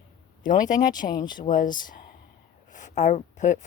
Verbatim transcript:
The only thing I changed was I put